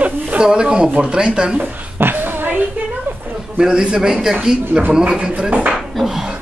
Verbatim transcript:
Esta vale como por treinta, ¿no? Mira, dice veinte aquí, le ponemos aquí un tres.